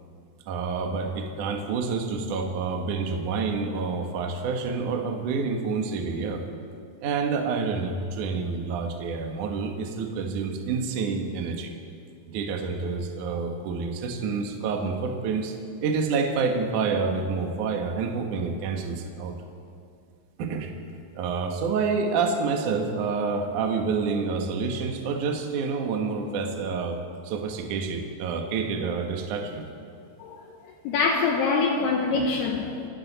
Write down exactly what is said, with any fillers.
Uh, but it can't force us to stop uh, binge wine or fast fashion or upgrading phones every year. And the irony, training large A I model is still consumes insane energy. Data centers, uh, cooling systems, carbon footprints. It is like fighting fire with more fire and hoping it cancels out. Uh, so I ask myself, uh, are we building uh, solutions or just you know one more fast, uh, sophistication, uh, gated uh, distraction? That's a valid contradiction.